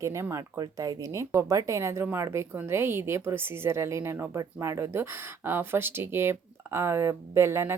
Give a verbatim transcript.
ಗೆನೆ ಮಾಡ್ಕೊಳ್ತಾ ಇದ್ದೀನಿ. ಒಬ್ಬಟ್ಟು ಏನಾದರೂ ಮಾಡಬೇಕು ಅಂದರೆ ಇದೇ ಪ್ರೊಸೀಜರಲ್ಲಿ ನಾನು ಒಬ್ಬಟ್ಟು ಮಾಡೋದು. ಫಸ್ಟಿಗೆ ಬೆಲ್ಲನ